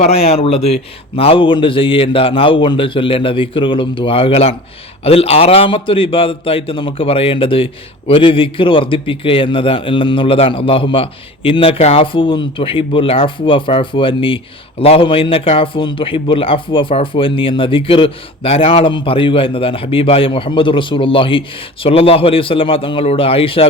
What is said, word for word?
പറയാനുള്ളത് നാവ് കൊണ്ട് ചെയ്യേണ്ട നാവ് കൊണ്ട് ചൊല്ലേണ്ട ദിക്റുകളും ദുആകളാണ്. അതിൽ ആറാമത്തൊരു ഇബാദത്തായിട്ട് നമുക്ക് പറയേണ്ടത് ഒരു ദിക്ർ വർദ്ധിപ്പിക്കുക എന്നതാണ് എന്നുള്ളതാണ്. അല്ലാഹുമ്മ ഇന്നക അഫുവുൻ തുഹിബ്ബുൽ അഫ്വ ഫഅഫു അന്നി, അല്ലാഹുമ്മ ഇന്നക അഫുവുൻ തുഹിബ്ബുൽ അഫ്വ ഫഅഫു അന്നി എന്ന ദിക്ർ ധാരാളം പറയുക എന്നതാണ്. ഹബീബായ മുഹമ്മദ് റസൂലുള്ളാഹി സ്വല്ലല്ലാഹു അലൈഹി വസല്ലമ തങ്ങളോട് ആയിഷ